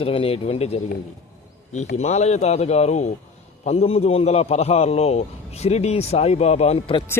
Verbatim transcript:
అనేటువంటి జరిగింది. ఈ హిమాలయ తాతగారు పంతొమ్మిది వందల పదహారులో షిరిడి సాయిబాబాను ప్రత్యేక